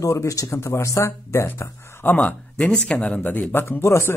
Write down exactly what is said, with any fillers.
doğru bir çıkıntı varsa delta. Ama deniz kenarında değil. Bakın burası